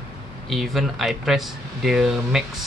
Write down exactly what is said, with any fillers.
even I press the max